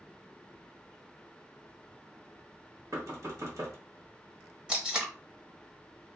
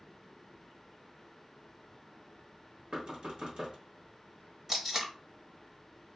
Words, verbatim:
(no speech)